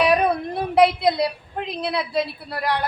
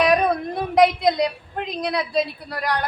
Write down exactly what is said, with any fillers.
വേറെ ഒന്നും ഉണ്ടായിട്ടല്ല, എപ്പോഴും ഇങ്ങനെ അധ്വാനിക്കുന്ന ഒരാളെ